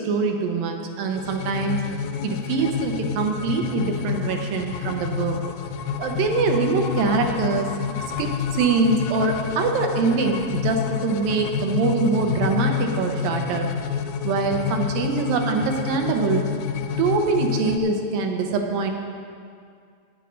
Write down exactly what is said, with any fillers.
story too much, and sometimes it feels like a completely different version from the book. Uh, they may remove characters, skip scenes, or alter endings just to make the movie more dramatic or shorter. While some changes are understandable, too many changes can disappoint.